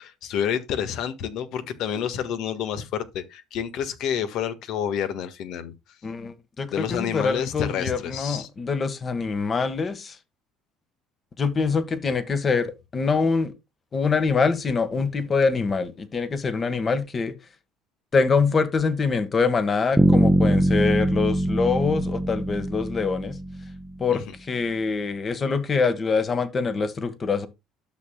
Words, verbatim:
Estuviera interesante, ¿no? Porque también los cerdos no es lo más fuerte. ¿Quién crees que fuera el que gobierne al final? Mm, Yo De creo los que si fuera el animales gobierno terrestres. de los animales, yo pienso que tiene que ser no un, un animal, sino un tipo de animal. Y tiene que ser un animal que tenga un fuerte sentimiento de manada, como pueden ser los lobos o tal vez los leones, Ujú. porque eso lo que ayuda es a mantener la estructura